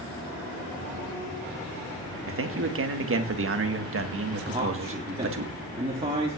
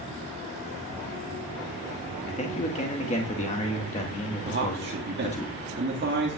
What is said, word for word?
I thank you again and again for the honor you have done me with this most... Oh, shoot, you bet. And the thighs?